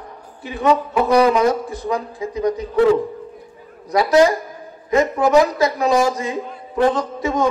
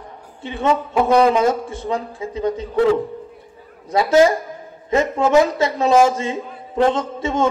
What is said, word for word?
কৃষকসকলৰ মাজত কিছুমান খেতি বাতি কৰোঁ যাতে সেই প্ৰবল টেকনলজি প্ৰযুক্তিবোৰ